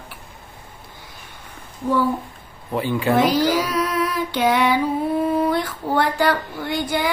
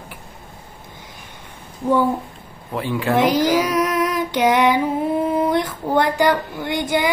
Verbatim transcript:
وإن كانوا كانوا إخوة الرجال